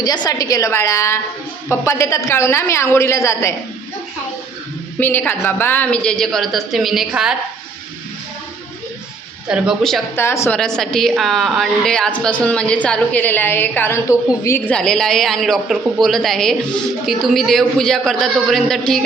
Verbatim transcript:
तुझ्यासाठी केलं बाळा. पप्पा देतात काढू ना, मी आंघोळीला जात आहे. मी नाही खात बाबा, मी जे जे करत असते मी नाही खात. तर बघू शकता स्वरासाठी अंडे आजपासून म्हणजे चालू केलेले आहे, कारण तो खूप वीक झालेला आहे आणि डॉक्टर खूप बोलत आहे की तुम्ही देवपूजा करता तोपर्यंत ठीक